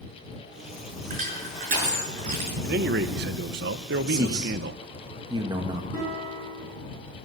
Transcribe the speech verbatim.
At any rate, he said to himself, there will be no scandal. You know not.